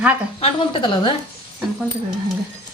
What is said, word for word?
ಹಾಕ ಅಂಟ್ಕೊಂಬಿಟ್ಟದಲ್ಲ ಅದು ಅಂಟ್ಕೊಂತದ ಹಂಗೆ